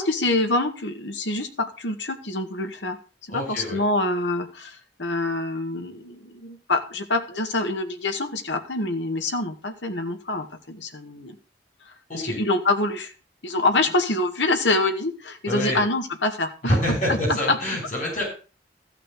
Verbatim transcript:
que c'est vraiment que c'est juste par culture qu'ils ont voulu le faire. C'est pas OK, ouais. forcément, heu, hem, bah, je vais pas dire ça une obligation parce qu'après mes mes sœurs n'ont pas fait, même mon frère n'a pas fait de cérémonie, hein. Parce qu'ils OK. l'ont pas voulu. Ils ont en fait, je pense qu'ils ont vu la cérémonie, ils ont dit: «Ah Ouais. non, je veux pas faire». Ça ça m'intér